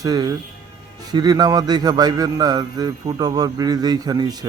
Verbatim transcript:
সে শিরিনামা দেখা বাইবেন না যে ফুট ওভার ব্রিজ এইখানেই।